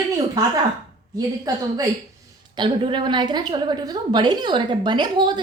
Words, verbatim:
नहीं उठाता, ये दिक्कत हो गई। कल भटूरे बनाए थे ना, छोले भटूरे तो बड़े नहीं हो रहे थे, बने बहुत